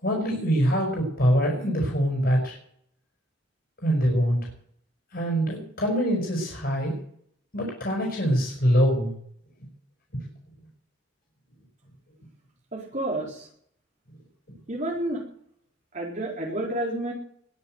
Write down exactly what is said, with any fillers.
Only we have to power in the phone battery when they want. And convenience is high, but connection is low. Of course, even adver- advertisement